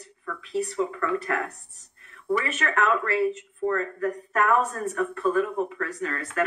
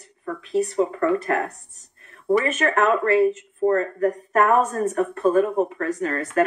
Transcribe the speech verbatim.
for peaceful protests? Where's your outrage for the thousands of political prisoners that